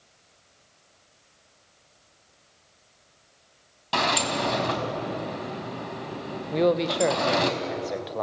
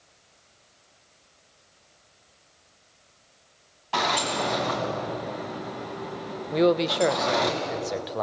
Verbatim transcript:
We will be sure, sir, answered